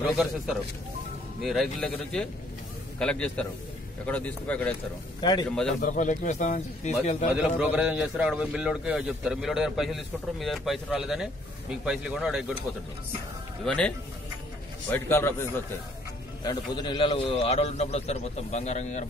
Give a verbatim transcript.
Brokers ఇస్తారు, మీ రైతుల దగ్గర నుంచి కలెక్ట్ చేస్తారు, ఎక్కడో తీసుకుపోయి ఎక్కడ వేస్తారు. మధ్యలో బ్రోకరేజ్ చేస్తారు, అక్కడ పోయి మిల్లోడికి చెప్తారు, మిల్లోడి దగ్గర పైసలు తీసుకుంటారు, మీ దగ్గర పైసలు రాలేదని మీకు పైసలు ఇవ్వకుండా అక్కడ ఎగ్గొడిపోతుంటారు. ఇవన్నీ వైట్ కాలర్ ఆఫీసులు వస్తాయి. అంటే పొద్దున్న ఇళ్లలో ఆడవాళ్ళు ఉన్నప్పుడు వస్తారు, మొత్తం బంగారం